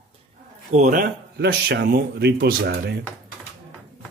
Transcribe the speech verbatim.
Ora lasciamo riposare.